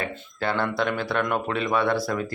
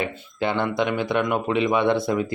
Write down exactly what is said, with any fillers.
त्यानंतर मित्रांनो पुढील बाजार समिती